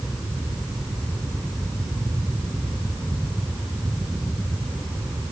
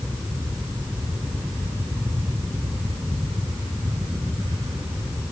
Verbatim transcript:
(no speech)